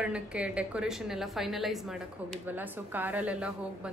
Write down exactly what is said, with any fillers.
ಕಾರಣಕ್ಕೆ ಡೆಕೋರೇಷನ್ ಎಲ್ಲ ಫೈನಲೈಸ್ ಮಾಡಕ್ಕೆ ಹೋಗಿದ್ವಲ್ಲ, ಸೊ ಕಾರಲ್ಲೆಲ್ಲ ಹೋಗಿ